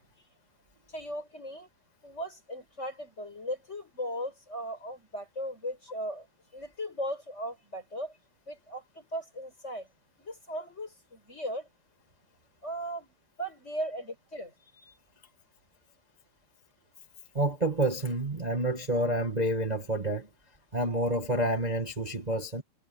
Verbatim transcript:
Tayokini was incredible. Little balls uh, of batter, which uh, little balls of batter with octopus inside. The sound was weird, uh, but they're addictive. Octopus, hmm, I'm not sure I'm brave enough for that. I'm more of a ramen and sushi person.